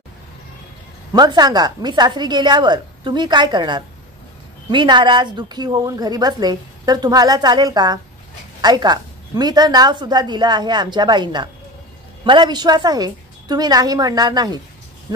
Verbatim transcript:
मग सांगा, मी सासरी गेल्यावर तुम्ही काय करणार? मी नाराज दुःखी होऊन घरी बसले तर तुम्हाला चालेल का? ऐका, मी तर नाव सुद्धा दिलं आहे आमच्या बाईंना. मला विश्वास आहे तुम्ही नाही म्हणणार नाही.